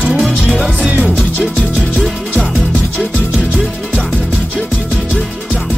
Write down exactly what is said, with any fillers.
Tutti assim, tchê tchê tchê tchê tchê tchê tchê tchê tchê tchê tchê tchê tchê.